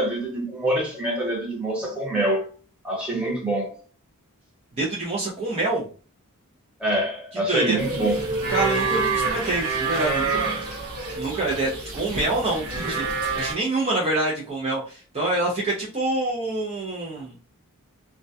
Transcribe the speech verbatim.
Dedo de, um molho de pimenta dedo de moça com mel. Achei muito bom. Dedo de moça com mel? É, que achei doideira. Muito bom. Cara, eu nunca vi isso na gente. Nunca, nunca, com mel não. Acho nenhuma, na verdade, com mel. Então ela fica tipo um...